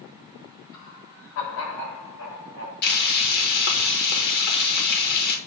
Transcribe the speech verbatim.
(no speech)